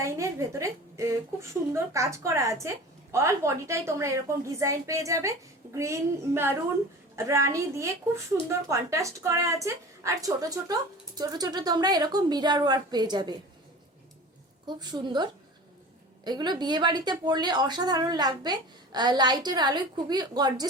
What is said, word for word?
ডিজাইনের ভেতরে খুব সুন্দর কাজ করা আছে। অল বডিটাই তোমরা এরকম ডিজাইন পেয়ে যাবে। গ্রিন, মারুন, রানী দিয়ে খুব সুন্দর কন্ট্রাস্ট করা আছে। আর ছোট ছোট ছোট ছোট তোমরা এরকম মিরর ওয়ার্ক পেয়ে যাবে, খুব সুন্দর। এগুলো বিয়ে বাড়িতে পরলে অসাধারণ লাগবে, লাইটের আলোয় খুবই গর্জিয়াস